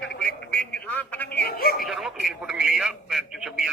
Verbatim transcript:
ਬਿਲਕੁਲ ਇੱਕ ਬੇਨਤੀ ਸੁਣੋ, ਪਤਾ ਕੀ ਹੈ, ਛੇਤੀ ਸਾਨੂੰ ਫਰੀਦਕੋਟ ਮਿਲੀ ਆ ਛੱਬੀ